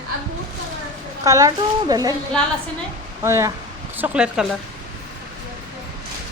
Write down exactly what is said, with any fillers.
কালাৰটো বেলেগ লাল আছেনে? অঁ চকলেট কালাৰ